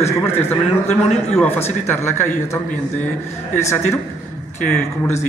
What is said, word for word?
Puedes convertir también en un demonio y va a facilitar la caída también del sátiro, que como les dije